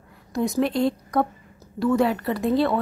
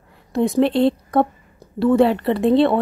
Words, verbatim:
तो इसमें एक कप दूध ऐड कर देंगे और